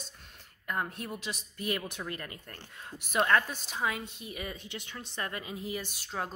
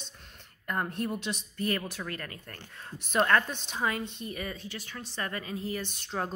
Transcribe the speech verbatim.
um, he will just be able to read anything. So at this time, he is, he just turned seven, and he is struggling.